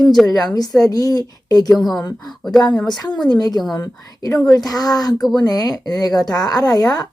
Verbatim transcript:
전략, 미사리의 경험, 그 다음에 뭐 상무님의 경험, 이런 걸 다 한꺼번에 내가 다 알아야